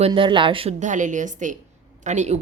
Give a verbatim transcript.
युगंधर लाळ शुद्ध आलेली असते आणि